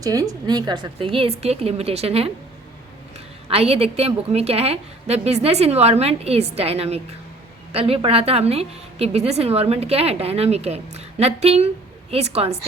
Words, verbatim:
Change नहीं कर सकते, ये इसकी एक लिमिटेशन है। आइए देखते हैं बुक में क्या है। The business environment is dynamic, कल भी पढ़ा था हमने कि बिजनेस इन्वायरमेंट क्या है, डायनामिक है। Nothing is constant,